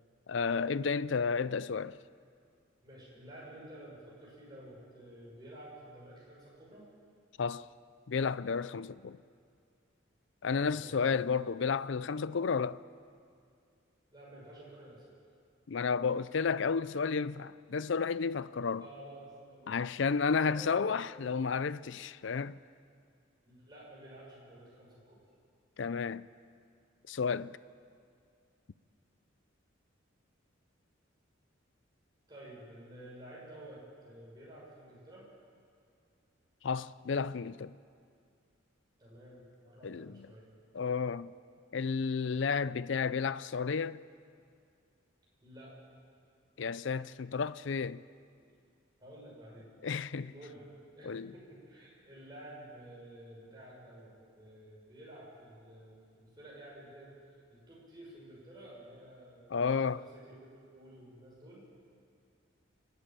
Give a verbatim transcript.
آه ابدأ انت، ابدأ سؤال. ماشي. اللاعب اللي انت بتفكر فيه دوت آه، بيلعب في الدوريات الخمسة الكبرى؟ حصل. بيلعب في الدوري الخمسة الكبرى. انا نفس السؤال ماشي. برضو، بيلعب في الخمسة الكبرى ولا لا؟ لا، ما ينفعش نكرر الأسئلة. ما انا بقى قلت لك اول سؤال ينفع، ده السؤال الوحيد اللي ينفع تكرره. خلاص. عشان انا هتسوح لو ما عرفتش، فاهم؟ لا، ما بيلعبش في الدوريات الخمسة الكبرى. تمام. سؤالك. طيب اللاعب دوت آه، بيلعب في إنجلترا؟ حصل. بيلعب في انجلترا. تمام، قربت أوي ال... شوية. اه اللاعب بتاعي بيلعب في السعودية. لا. يا ساتر، انت رحت فين؟ هقول لك بعدين. المهم. قول. اللاعب آه، بتاعك دوت آه، بيلعب في ال- في الفرق يعني اللي هي التوب تير في انجلترا، اللي هي مانشستر اه. سيتي وليفربول والناس دول.